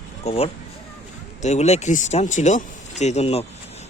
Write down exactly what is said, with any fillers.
কবর। তো এগুলোই খ্রিস্টান ছিল, সেই জন্য